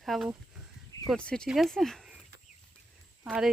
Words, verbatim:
খাবো করছি, ঠিক আছে। আর